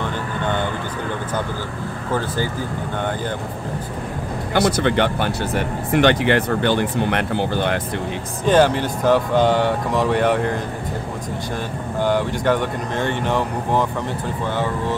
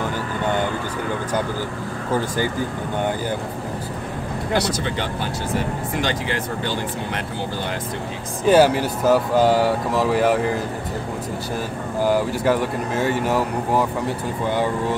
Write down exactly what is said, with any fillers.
And uh, we just hit it over top of the quarter safety, and uh, yeah, went from there. So. How much of a gut punch is it? It seemed like you guys were building some momentum over the last two weeks. Yeah, I mean, it's tough. Uh, come all the way out here and, and take one to the chin. Uh, we just got to look in the mirror, you know, move on from it, twenty-four hour rule.